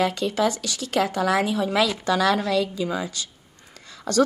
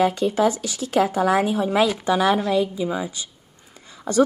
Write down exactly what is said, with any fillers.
jelképez, és ki kell találni, hogy melyik tanár, melyik gyümölcs. Az